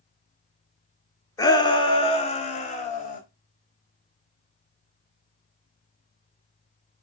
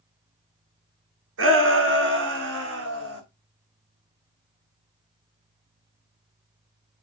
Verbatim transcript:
(no speech)